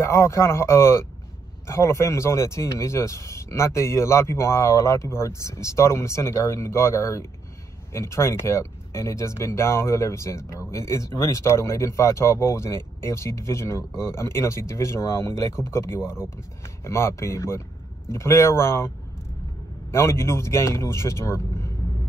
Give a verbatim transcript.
all kind of uh, Hall of Famers on that team. It's just not that year. A lot of people are, a lot of people hurt. It started when the center got hurt and the guard got hurt in the training camp. And it just been downhill ever since, bro. It, it really started when they didn't fire Todd Bowles in the A F C division, uh, I mean N F C division round when they let Cooper Kupp get wide open, in my opinion. But you play around, not only you lose the game, you lose Tristan Wirfs.